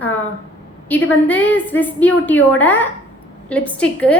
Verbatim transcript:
இது வந்து Swiss பியூட்டியோட lipstick.